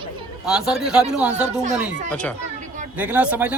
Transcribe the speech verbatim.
Answer के काबिल हूँ, आंसर दूंगा नहीं। अच्छा देखना समझना।